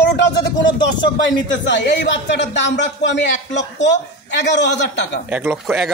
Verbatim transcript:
গরুটাও যদি কোনো দর্শক ভাই নিতে চায় এই বাচ্চাটার দাম রাখবো আমি এক লক্ষ এগারো হাজার টাকা। এক লক্ষ